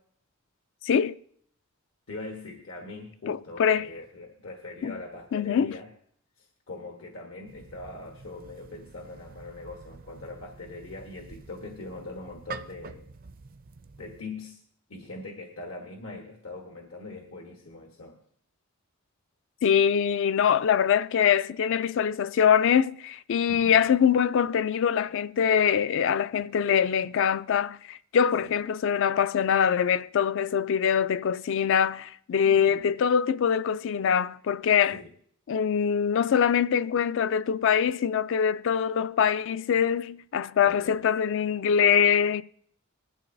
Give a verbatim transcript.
¿Sí? Te iba a decir que a mí, Por, por justo ahí. eh, referido a la Ujú. pastelería, como que también estaba yo medio pensando en armar un negocio en cuanto a la pastelería y en TikTok estoy encontrando un montón de, de tips y gente que está a la misma y lo está documentando y es buenísimo eso. Sí, no, la verdad es que si tienes visualizaciones y haces un buen contenido, la gente, a la gente le, le encanta. Yo, por ejemplo, soy una apasionada de ver todos esos videos de cocina, de, de todo tipo de cocina, porque Sí, mm, no solamente encuentras de tu país, sino que de todos los países, hasta recetas en inglés.